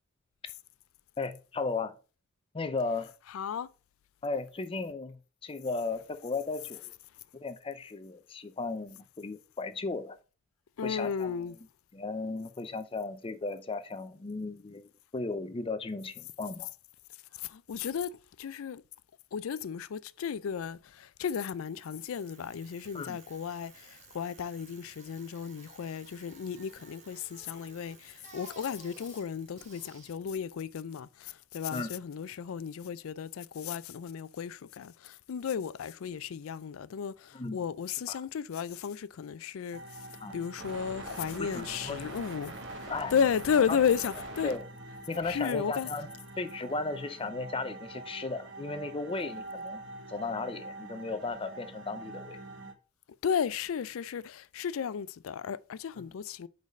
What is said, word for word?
哎哈喽啊，那个，好，哎，最近这个在国外待久了，有点开始喜欢回怀旧了，会想想嗯，以前，会想想这个家乡，你会有遇到这种情况吗？我觉得就是，我觉得怎么说，这个这个还蛮常见的吧，尤其是你在国外国外待了一定时间之后，你会就是你你肯定会思乡的，因为我我感觉中国人都特别讲究落叶归根嘛，对吧？所以嗯很多时候你就会觉得在国外可能会没有归属感。那么对我来说也是一样的。那么嗯，我我思乡最主要一个方式可能是，比如说怀念食物，哎，对，特别特别想，对，对，你可能想是我感念家乡，最直观的是想念家里那些吃的，因为那个味，你可能走到哪里，你都没有办法变成当地的味。对，是是是是这样子的，而而且很多情。